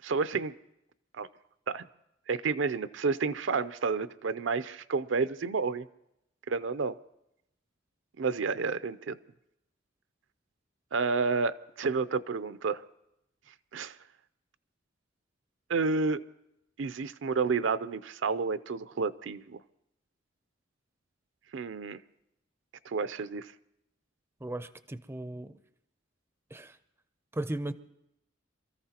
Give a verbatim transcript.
pessoas têm. Oh, tá. É que imagina, pessoas têm farms, tá? Tipo, animais ficam velhos e morrem. Querendo ou não. Mas yeah, yeah, eu entendo. Uh, deixa eu ver outra pergunta. Uh, existe moralidade universal ou é tudo relativo? Hum, o que tu achas disso? Eu acho que tipo. A partir do momento